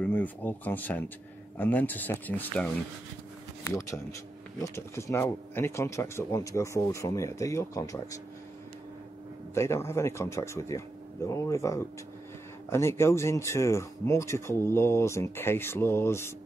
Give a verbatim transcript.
remove all consent, and then to set in stone your terms. Your terms, because now any contracts that want to go forward from here, they're your contracts. They don't have any contracts with you. They're all revoked. And it goes into multiple laws and case laws